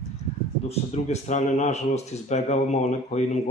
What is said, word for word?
dok sa druge strane, nažalost, izbegavamo one koji nam